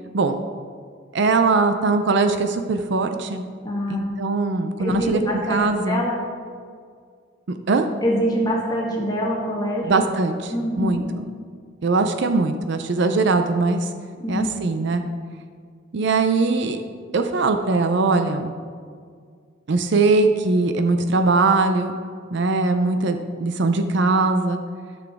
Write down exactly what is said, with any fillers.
Bom, ela tá num colégio que é super forte, Ah, então quando ela chega exige aqui em bastante casa dela? Hum, hã? Exige bastante dela o colégio? Bastante, muito. Uhum. Eu acho que é muito, eu acho exagerado, mas é Hum. assim, né. E aí eu falo pra ela: "Olha, eu sei que é muito trabalho, né, muita lição de casa".